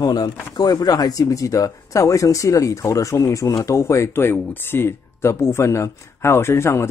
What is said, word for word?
然后呢，各位不知道还记不记得，在围城系列里头的说明书呢，都会对武器的部分呢，还有身上呢